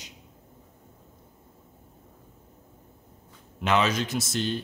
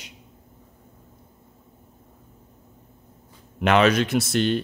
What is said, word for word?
Now, as you can see,